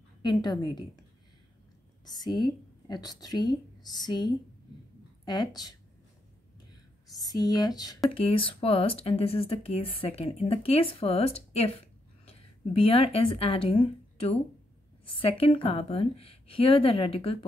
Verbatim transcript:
intermediate. C H three C H C H. The case first and this is the case second. In the case first, if Br is adding to second carbon, here the radical